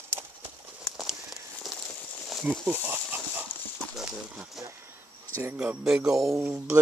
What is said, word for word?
See, I got a big old blade.